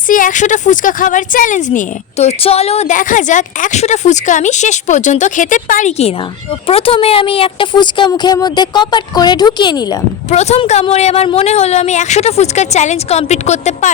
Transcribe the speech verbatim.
সে একশোটা ফুচকা খাবার চ্যালেঞ্জ নিয়ে। তো চলো দেখা যাক একশোটা ফুচকা আমি শেষ পর্যন্ত খেতে পারি কিনা। তো প্রথমে আমি একটা ফুচকা মুখের মধ্যে কপাট করে ঢুকিয়ে নিলাম। প্রথম কামড়ে আমার মনে হলো আমি একশোটা ফুচকার চ্যালেঞ্জ কমপ্লিট করতে পারি।